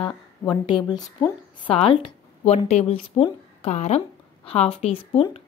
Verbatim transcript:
one tablespoon salt, one tablespoon karam, half teaspoon